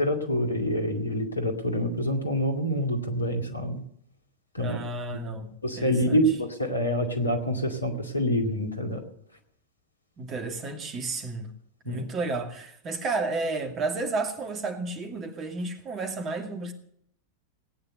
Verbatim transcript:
literatura, e aí a literatura me apresentou um novo mundo também, sabe? Então, Ah, não. você é livre, Interessante. você, ela te dá a concessão para ser livre, entendeu? Interessantíssimo. Muito legal. Mas, cara, é prazerzaço conversar contigo. Depois a gente conversa mais.